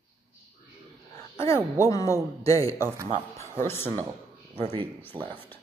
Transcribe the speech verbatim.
I got one more day of my personal reviews left.